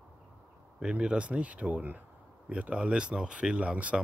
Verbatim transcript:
Wenn wir das nicht tun, wird alles noch viel langsamer.